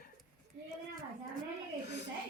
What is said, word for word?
Gracias.